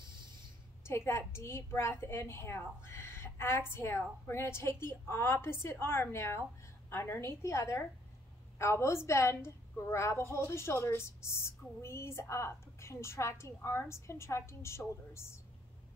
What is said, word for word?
Take that deep breath, inhale, exhale. We're going to take the opposite arm now underneath the other, elbows bend, grab a hold of shoulders, squeeze up, contracting arms, contracting shoulders.